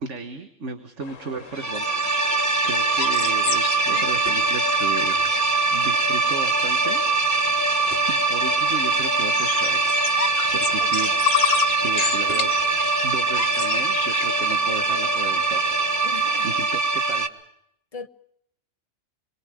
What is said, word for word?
De ahí me gusta mucho ver Forrest Gump. Creo que es otra de las películas que disfruto bastante. Y por último, yo creo que va a ser Shrek, porque sí, digo, si la veo dos veces al mes, yo creo que no puedo dejarla fuera del top. ¿En tu top qué tal? To-